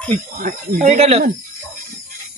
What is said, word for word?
Ay, kan lo.